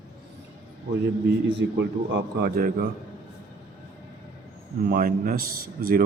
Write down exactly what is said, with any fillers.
और ये b is equal to आपका आ जाएगा माइनस ज़ीरो